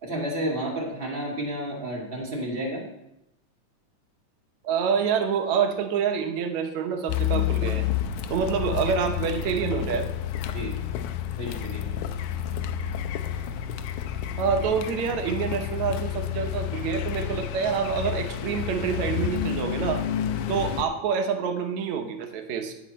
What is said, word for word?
अच्छा, वैसे वहाँ पर खाना पीना अ, ढंग से मिल जाएगा? आ, यार वो आजकल तो यार इंडियन रेस्टोरेंट ना सब जगह खुल गए हैं, तो मतलब अगर आप वेजिटेरियन हो जाए। जी, वेजिटेरियन। हाँ तो फिर यार इंडियन रेस्टोरेंट आजकल सब जगह खुल गए हैं, तो मेरे को लगता है यार आप अगर एक्सट्रीम कंट्री साइड में भी चल जाओगे ना, तो आपको ऐसा प्रॉब्लम नहीं होगी वैसे फेस।